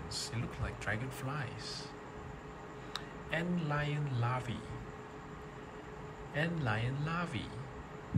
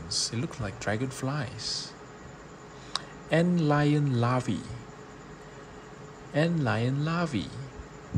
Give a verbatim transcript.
It looks like dragonflies. Ant lion larvae. Ant lion larvae.